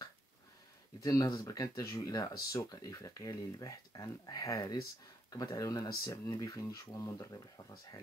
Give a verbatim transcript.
إذا نهضر كنتجه إلى السوق الإفريقية للبحث عن حارس. كما تعلمون أن السي عبد النبي فينيش هو مدرب الحراس حاليا